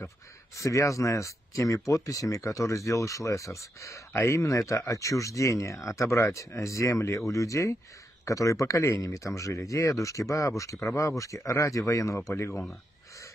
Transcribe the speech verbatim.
связанное с теми подписями, которые сделал Шлессерс. А именно это отчуждение, отобрать земли у людей, которые поколениями там жили, дедушки, бабушки, прабабушки, ради военного полигона.